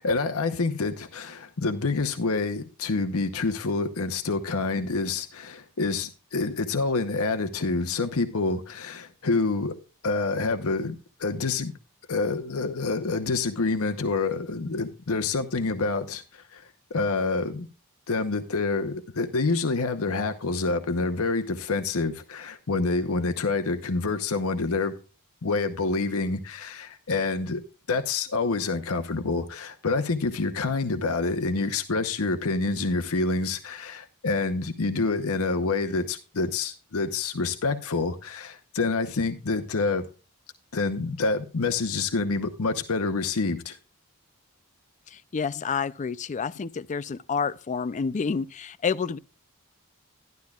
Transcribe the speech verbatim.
And I, I think that the biggest way to be truthful and still kind is is it, it's all in attitude. Some people who uh, have a, a, dis, uh, a, a disagreement, or a, there's something about uh, them that they're they usually have their hackles up, and they're very defensive when they when they try to convert someone to their way of believing, and that's always uncomfortable. But I think if you're kind about it and you express your opinions and your feelings, and you do it in a way that's that's that's respectful, then I think that uh, then that message is going to be much better received. Yes, I agree too. I think that there's an art form in being able to